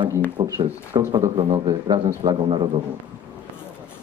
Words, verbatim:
poprzez skok spadochronowy razem z flagą narodową.